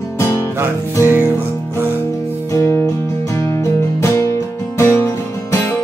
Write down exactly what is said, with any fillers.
ninety feet above.